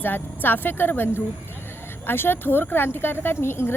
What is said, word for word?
जात चाफेकर बंधू अशा थोर क्रांतिकारकांनी इंग्रज